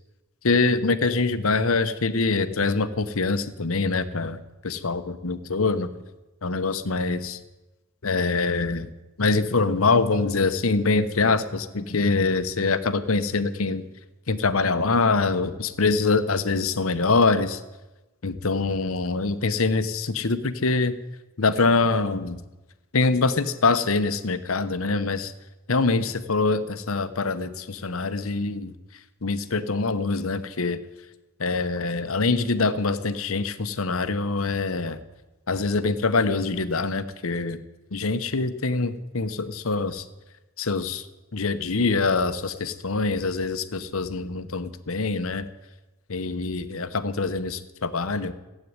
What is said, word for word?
Porque o mercadinho de bairro, eu acho que ele traz uma confiança também, né, para o pessoal do meu entorno. É um negócio mais, é, mais informal, vamos dizer assim, bem entre aspas, porque você acaba conhecendo quem, quem trabalha lá, os preços a- às vezes são melhores. Então, eu pensei nesse sentido porque dá para tem bastante espaço aí nesse mercado, né? Mas realmente você falou essa parada dos funcionários e me despertou uma luz, né? Porque é, além de lidar com bastante gente, funcionário é às vezes é bem trabalhoso de lidar, né? Porque gente tem, tem su- suas, seus dia a dia, suas questões, às vezes as pessoas não não estão muito bem, né? E acabam trazendo isso para o trabalho.